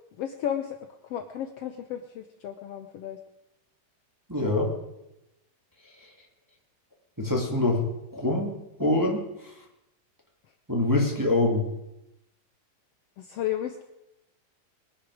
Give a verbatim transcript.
Ist, glaube ich, so- guck mal, kann ich, kann ich einen fünfzig fünfzig Joker haben vielleicht? Ja. Jetzt hast du noch Rumohren und Whisky-Augen. Was soll ihr Whisky?